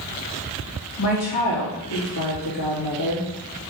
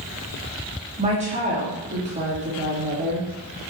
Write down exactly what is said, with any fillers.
My child, replied the godmother,